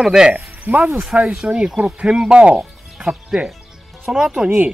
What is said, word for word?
なので、まず最初にこの天板を買って、その後に